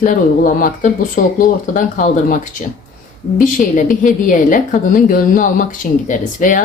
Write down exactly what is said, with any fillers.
uygulamaktır. Bu soğukluğu ortadan kaldırmak için. Bir şeyle, bir hediyeyle kadının gönlünü almak için gideriz. Veya